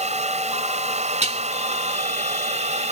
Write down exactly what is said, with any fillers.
(no speech)